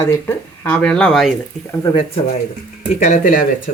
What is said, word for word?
അതിട്ട് ആ വെള്ളമായത് അത് വെച്ചതായത് ഈ കലത്തിലാണ് വെച്ചത്.